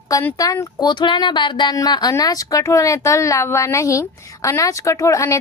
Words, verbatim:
કંતાન કોથળાના બારદાનમાં અનાજ, કઠોળ અને તલ લાવવા નહીં. અનાજ, કઠોળ અને